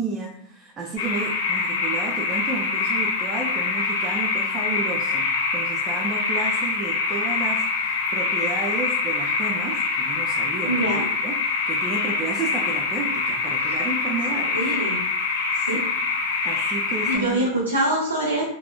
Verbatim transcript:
Así que me matriculado, te cuento, un curso virtual con un mexicano que es fabuloso, que nos está dando clases de todas las propiedades de las gemas, que yo no sabía, yeah. ¿no? Que tiene propiedades hasta terapéuticas para curar enfermedades. Sí, sí. Así que... Yo he escuchado sobre